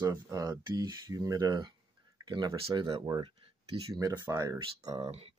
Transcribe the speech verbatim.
of uh, dehumidifier, I can never say that word, dehumidifiers uh,